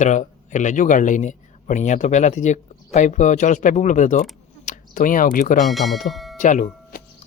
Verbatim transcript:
મિત્ર એટલે જુગાડ લઈને, પણ અહીંયા તો પહેલાંથી જે પાઇપ ચોરસ પાઇપ ઉપલબ્ધ હતો તો અહીંયા ઘી કરવાનું કામ હતું ચાલુ.